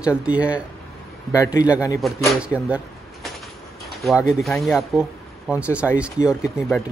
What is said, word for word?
चलती है, बैटरी लगानी पड़ती है इसके अंदर। वो आगे दिखाएंगे आपको कौन से साइज़ की और कितनी बैटरी